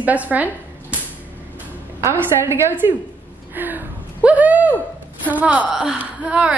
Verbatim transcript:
best friend. I'm excited to go too. Woohoo! Oh, all right.